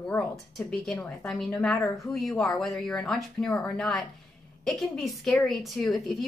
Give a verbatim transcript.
world to begin with. I mean, no matter who you are, whether you're an entrepreneur or not, it can be scary to, if, if you